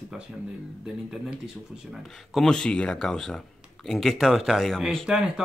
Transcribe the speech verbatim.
situación del, del intendente y sus funcionarios. ¿Cómo sigue la causa? ¿En qué estado está, digamos? Está en estado